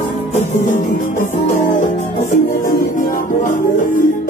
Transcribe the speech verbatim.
(no speech)